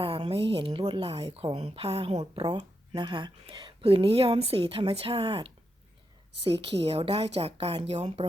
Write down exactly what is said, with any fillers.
กลางไม่เห็นลวดลายของผ้าโฮดเปราะนะคะผืนนี้ย้อมสีธรรมชาติสีเขียวได้จากการย้อมเปราะ